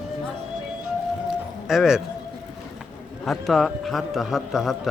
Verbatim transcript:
Evet. Hatta hatta hatta hatta